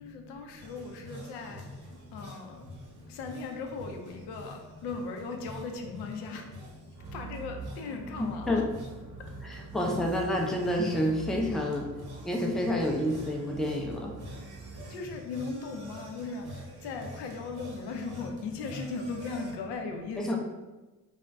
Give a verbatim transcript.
就是当时我是在呃三天之后有一个论文要交的情况下，把这个电影看完了。哇塞，那那真的是非常，应该是非常有意思的一部电影了。就是你能懂吗？就是在快交论文的时候，一切事情都变得格外有意思。